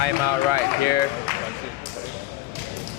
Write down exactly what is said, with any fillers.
I'm out right here.